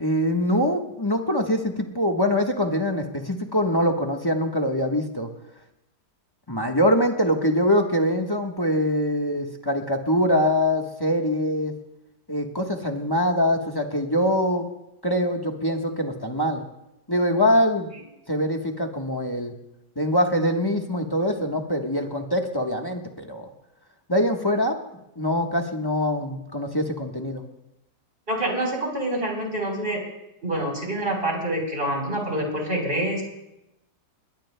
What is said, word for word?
Eh, no, no conocía ese tipo, bueno, ese contenido en específico no lo conocía, nunca lo había visto. Mayormente lo que yo veo que ven son pues caricaturas, series, eh, cosas animadas, o sea que yo creo, yo pienso que no están mal. Digo, igual se verifica como el lenguaje del mismo y todo eso, ¿no? Pero, y el contexto, obviamente, pero de ahí en fuera, no, casi no conocí ese contenido. No, claro, no, ese contenido realmente no tiene, bueno, sí tiene la parte de que lo abandona, pero después regresa.